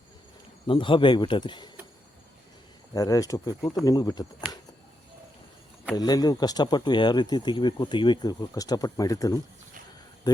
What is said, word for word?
ನಂದು ಹಾಬಿ ಆಗಿಬಿಟ್ಟೈತೆ ರೀ. ಯಾರ್ಯಾರು ಎಷ್ಟು ಬೇಕು ಅಂತ ನಿಮಗೆ ಬಿಟ್ಟದ್ದು. ಎಲ್ಲೆಲ್ಲೂ ಕಷ್ಟಪಟ್ಟು ಯಾವ ರೀತಿ ತೆಗಿಬೇಕು ತೆಗಿಬೇಕು ಕಷ್ಟಪಟ್ಟು ಮಾಡಿರ್ತೇನೆ.